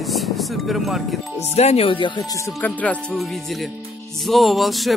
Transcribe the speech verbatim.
Супермаркет. Здание, вот я хочу, чтобы контраст вы увидели. Слово волшебное.